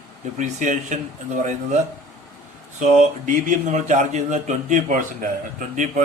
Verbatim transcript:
Depreciation എന്ന് പറയുന്നത്. So D B M നമ്മൾ ചാർജ് ചെയ്യുന്നത് ട്വന്റി പെർസെന്റ് ആണ്. ട്വന്റി